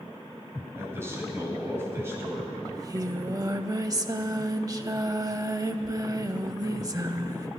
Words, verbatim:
At the signal of this tornado. You are my sunshine, my only sun.